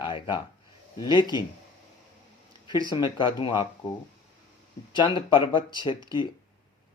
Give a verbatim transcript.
आएगा। लेकिन फिर से मैं कह दूं आपको, चंद पर्वत क्षेत्र की